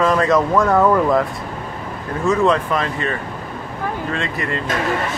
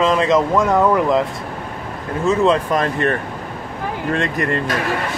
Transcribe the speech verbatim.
I got one hour left, and who do I find here? Hi. Really get in here.